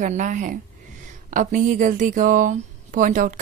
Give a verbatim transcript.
करना है, अपनी ही गलती को पॉइंट आउट